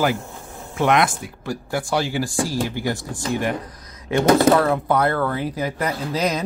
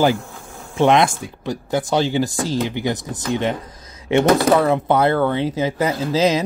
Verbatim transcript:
like plastic, but that's all you're gonna see, if you guys can see that. It won't start on fire or anything like that. And then